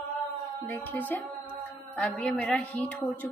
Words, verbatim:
देख लीजिए अब ये मेरा हीट हो चुका